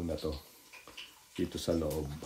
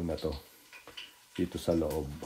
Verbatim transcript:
na to dito sa loob.